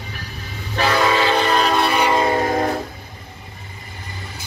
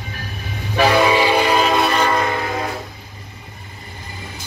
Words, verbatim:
(no speech)